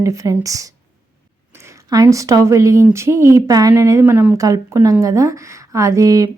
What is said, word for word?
Friends. And stove వెలిగించి ఈ pan అనేది మనం కలుపుకున్నాం కదా, అది